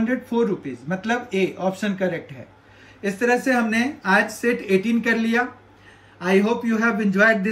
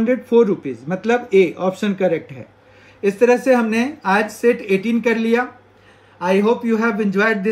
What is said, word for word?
Hundred four rupees, मतलब A option correct है। इस तरह से हमने आज सेट एटीन कर लिया। I hope you have enjoyed this